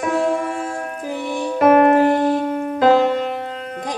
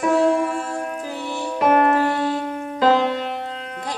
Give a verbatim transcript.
three, three. Okay,